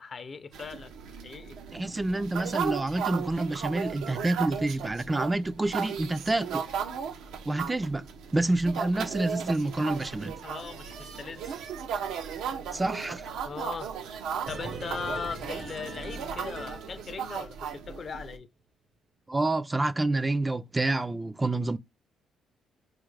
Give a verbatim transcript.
حقيقي فعلا، حقيقي. تحس ان انت مثلا لو عملت المكرونه بشاميل انت هتاكل وتشبع، لكن لو عملت الكشري انت هتاكل وهتشبع بس مش هتبقى بنفس لذيذه المكرونه البشاميل. اه مش مستلذ. صح. اه طب انت في العيد كده اكلت رنجه ولا كنت بتاكل ايه على العيد؟ اه بصراحه اكلنا رنجه وبتاع وكنا مظبط.